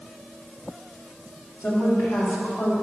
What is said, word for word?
Someone has called